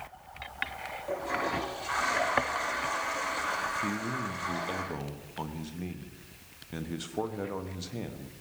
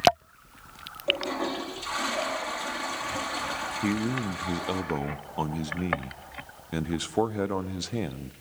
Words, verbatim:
He leaned his elbow on his knee and his forehead on his hand